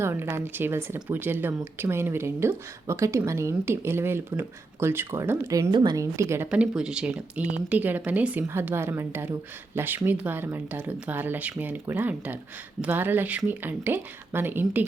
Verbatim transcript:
ఉండడానికి చేయవలసిన పూజల్లో ముఖ్యమైనవి రెండు. ఒకటి మన ఇంటి ఎలవేలుపును కొలుచుకోవడం, రెండు మన ఇంటి గడపని పూజ చేయడం. ఈ ఇంటి గడపనే సింహద్వారం అంటారు, లక్ష్మీ ద్వారం అంటారు, ద్వారలక్ష్మి అని కూడా అంటారు. ద్వారలక్ష్మి అంటే మన ఇంటి